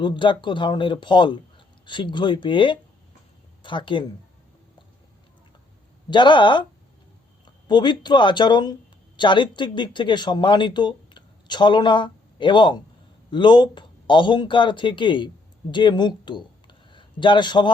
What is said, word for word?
রুদ্রাক্ষ ধারণের ফল শীঘ্রই পেয়ে থাকেন। যারা পবিত্র আচরণ, চারিত্রিক দিক থেকে সম্মানিত, ছলনা এবং লোভ অহংকার থেকে যে মুক্ত, যারা স্বভাব